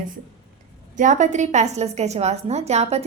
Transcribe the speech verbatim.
జాపత్రి pastel sketch వాసన జాపత్రి